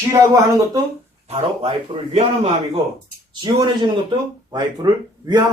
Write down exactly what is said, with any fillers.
G라고 하는 것도 바로 와이프를 위하는 마음이고 지원해 주는 것도 와이프를 위하는